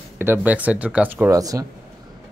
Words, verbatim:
এটার ব্যাক সাইডের কাজ করা আছে।